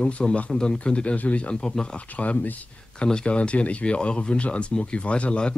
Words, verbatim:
Jungs so machen, dann könntet ihr natürlich an Pop nach acht schreiben. Ich kann euch garantieren, ich werde eure Wünsche an Smokey weiterleiten.